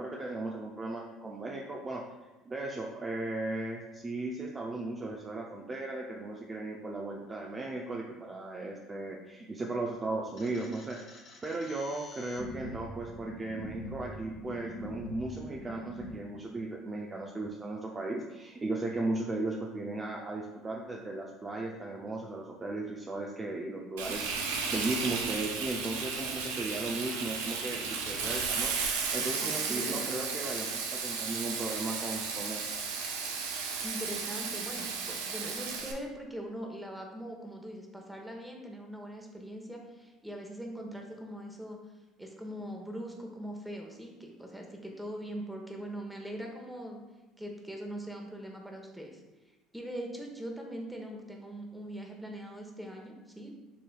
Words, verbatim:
que tengamos algún problema con México. Bueno, de hecho, eh, sí se está hablando mucho de eso de la frontera, de que algunos se quieren ir por la vuelta de México, de que para este, irse para los Estados Unidos, no sé. Pero yo creo que no, pues porque en México aquí pues vemos muchos mexicanos aquí, hay muchos mexicanos que visitan nuestro país y yo sé que muchos de ellos pues vienen a, a disfrutar desde las playas tan hermosas, de los hoteles, resorts que, y los lugares bellísimos que hay aquí, entonces como que sería lo mismo, como que viceversa, ¿no? Entonces como que no creo que vayamos a tener ningún problema con, con eso. Interesante, bueno, bueno, eso es chévere porque uno la va como, como tú dices, pasarla bien, tener una buena experiencia y a veces encontrarse como eso es como brusco, como feo, sí, que, o sea, sí que todo bien, porque bueno, me alegra como que, que eso no sea un problema para ustedes. Y de hecho yo también tengo, tengo un, un viaje planeado este año, sí,